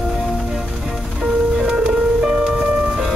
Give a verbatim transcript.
(no speech)